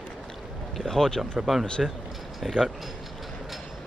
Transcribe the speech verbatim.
Get a high jump for a bonus here. There you go.